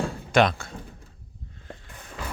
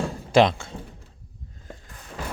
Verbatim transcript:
Так.